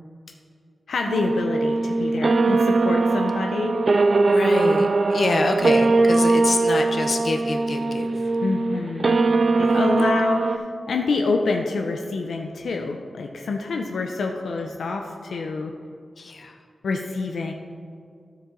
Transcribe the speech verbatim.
Have the ability to be there and support somebody. Right. Yeah, okay, 'cause it's not just give, give, give, give. Mhm. Allow and be open to receiving too. Like, sometimes we're so closed off to Yeah. receiving